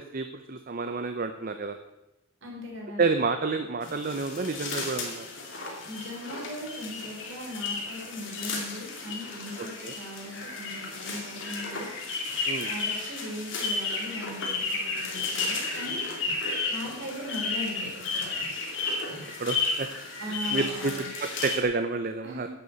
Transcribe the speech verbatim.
స్త్రీ పురుషులు సమానమని కూడా అంటున్నారు కదా! అంతే అంటే అది గదండీ! మాటలు మాటల్లోనే ఉందా? నిజంగా కూడా ఉందా? నిజంగా కూడా ఇంకొక నాకైతే మిగిలింది. కానీ ఇంకొకటి ఓకే. కావాలని నేను గమనించాననమాట. హ్మ్. కాబట్టి యూజ్ చేయాలని నా ఉద్దేశం. కానీ నాకైతే మొదలైంది. ఎక్కడో ఆహ్, మీ మీ చుట్టుపక్కల ఎక్కడ కనపడలేదా?